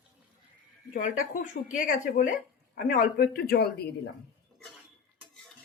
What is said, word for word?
জলটা খুব শুকিয়ে গেছে বলে আমি অল্প একটু জল দিয়ে দিলাম।